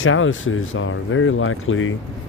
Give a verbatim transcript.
Chalices are very likely